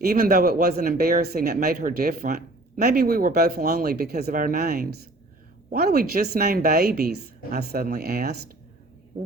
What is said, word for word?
Even though it wasn't embarrassing, it made her different. Maybe we were both lonely because of our names. Why do we just name babies? I suddenly asked.